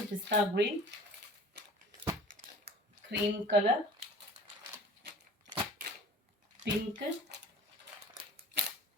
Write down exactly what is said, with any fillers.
pista green, cream color, pink,